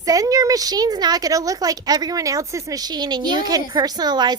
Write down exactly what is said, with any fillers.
Then your machine's not going to look like everyone else's machine, and yes. you can personalize